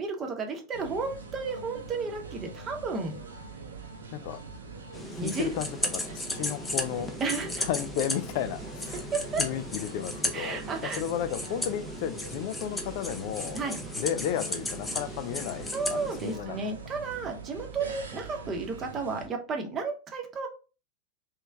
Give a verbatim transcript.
見ることができたら本当に本当にラッキーで、多分なんか見てる感じとか土の子の関係みたいな雰囲気出てますけど、それはなんか本当に地元の方でも、はい、レ, レアというかなかなか見れない。そうですね。ただ地元に長くいる方はやっぱり何回か